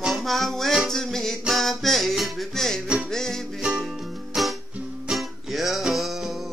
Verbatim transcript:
on my way to meet my baby, baby, baby. Yeah.